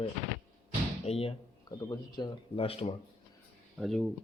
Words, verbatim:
અહીંયા કાં તો પછી લાસ્ટમાં હજુ